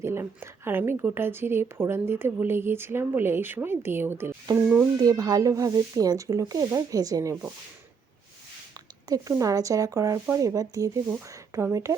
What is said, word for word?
দিলাম। আর আমি গোটা জিরে ফোড়ন দিতে ভুলে গিয়েছিলাম বলে এই সময় দিয়েও দিলাম। নুন দিয়ে ভালোভাবে পেঁয়াজগুলোকে এবার ভেজে নেব। তো একটু নাড়াচাড়া করার পর এবার দিয়ে দেব টমেটো